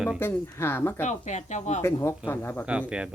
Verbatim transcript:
บ่เป็นห้ามันก็ เก้าแปดเจ้าบ่ เป็นหกตอนแล้วบัด เก้า นี้ แปด